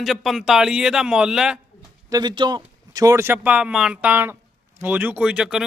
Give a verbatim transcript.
ਪੰਤਾਲੀ ਇਹਦਾ ਮੁੱਲ ਹੈ ਤੇ ਵਿੱਚੋਂ ਛੋੜ ਛੱਪਾ ਮਾਨਤਾਨ ਹੋ ਜੂ, ਕੋਈ ਚੱਕਰ नहीं।